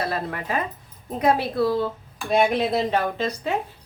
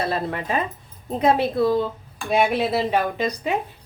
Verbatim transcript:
అనమాట. ఇంకా మీకు వేగలేదని డౌట్ వస్తే